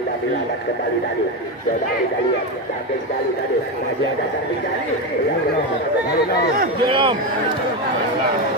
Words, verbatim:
Tapi angkat kembali tadi. Coba kita lihat. Cantik sekali tadi. Masih ada cantik sekali. Yang